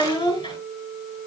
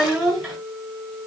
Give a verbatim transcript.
Hello.